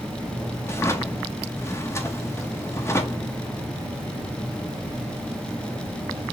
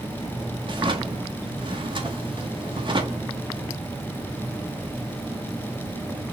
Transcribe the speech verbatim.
(no speech)